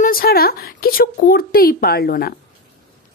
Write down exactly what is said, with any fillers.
ছাড়া কিছু করতেই পারল না।